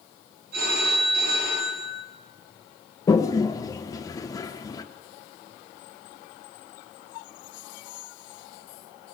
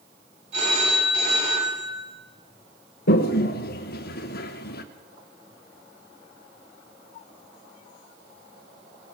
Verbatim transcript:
(no speech)